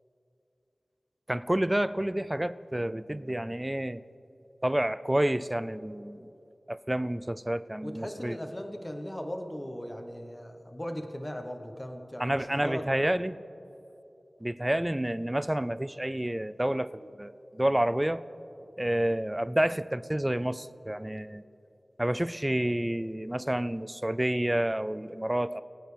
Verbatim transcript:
كان كل ده كل دي حاجات بتدي يعني ايه طابع كويس يعني الافلام والمسلسلات يعني وتحس ان المصريه. الافلام دي كان لها برضه يعني بعد اجتماعي برضه، كانت يعني مش انا انا مجرد. بيتهيألي بيتهيألي ان ان مثلا ما فيش اي دوله في الدول العربيه آه، ابدعت في التمثيل زي مصر يعني. ما بشوفش مثلا السعوديه او الامارات